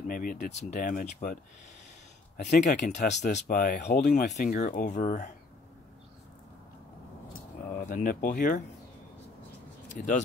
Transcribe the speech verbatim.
Maybe it did some damage, but I think I can test this by holding my finger over uh, the nipple here. It does